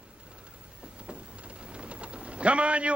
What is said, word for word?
Come on, you